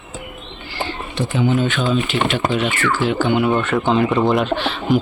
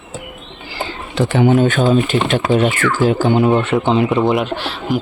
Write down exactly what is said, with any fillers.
তো কেমন হবে সব আমি ঠিকঠাক করে রাখছি, কেমন হবে অবশ্যই কমেন্ট করে বলার